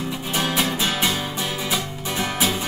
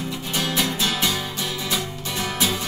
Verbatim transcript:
(no speech)